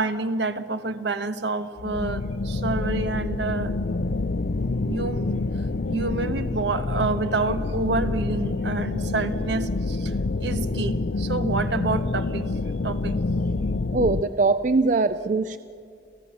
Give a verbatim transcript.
finding that perfect balance of uh, sorcery and uh, you you may be bo- uh, without overwhelming and sadness is key. So what about topic topic? Oh, the toppings are crucial.